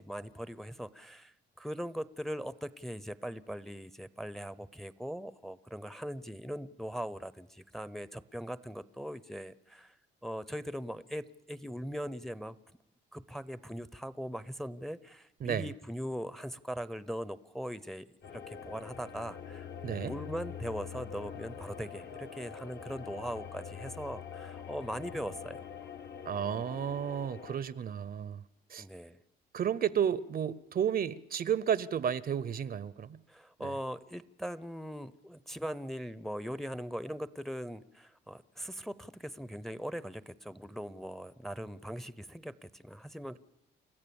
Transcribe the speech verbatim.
많이 버리고 해서 그런 것들을 어떻게 이제 빨리빨리 이제 빨래하고 개고 어 그런 걸 하는지 이런 노하우라든지 그다음에 젖병 같은 것도 이제 어 저희들은 막 애 애기 울면 이제 막 부 급하게 분유 타고 막 했었는데 미리 네. 분유 한 숟가락을 넣어 놓고 이제 이렇게 보관하다가 네. 물만 데워서 넣으면 바로 되게 이렇게 하는 그런 노하우까지 해서 어 많이 배웠어요. 아 그러시구나. 네. 그런 게 또 뭐 도움이 지금까지도 많이 되고 계신가요 그러면? 네. 어 일단 집안일 뭐 요리하는 거 이런 것들은 어 스스로 터득했으면 굉장히 오래 걸렸겠죠. 물론 뭐 나름 방식이 생겼겠지만. 하지만